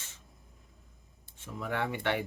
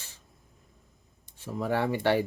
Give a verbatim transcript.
So marami tayo